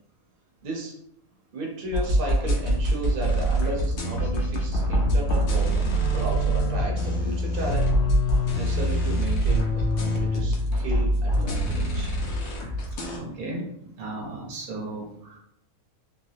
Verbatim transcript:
This virtuous cycle ensures that the analysis not only fixes internal problems but also attracts the future talent necessary to maintain a community's skill advantage. Okay. Uh, so